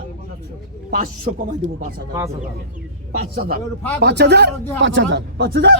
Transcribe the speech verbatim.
পাঁচশো কমাই দেবো, পাঁচ হাজার পাঁচ হাজার পাঁচ হাজার পাঁচ হাজার পাঁচ হাজার